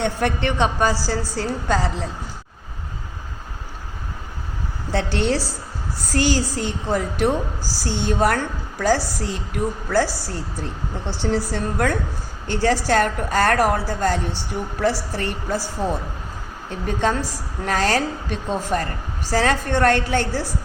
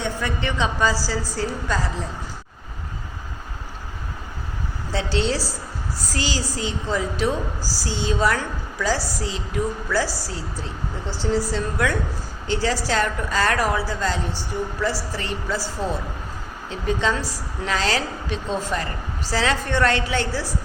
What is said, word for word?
effective capacitance in parallel. That is C is equal to C one plus C two plus C three. The question is simple. You just have to add all the values. two plus three plus four. It becomes nine picofarad. So if you write like this,